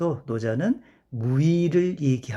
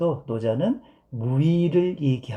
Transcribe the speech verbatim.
또 노저는 무의를 얘기합니다.